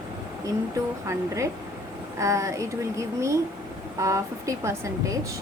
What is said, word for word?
into one hundred, uh, it will give me uh, fifty percentage.